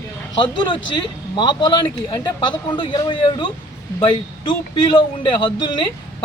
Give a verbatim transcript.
హద్దులు వచ్చి మా పొలానికి అంటే పదకొండు ఇరవై ఏడు బై టూ పీలో ఉండే హద్దుల్ని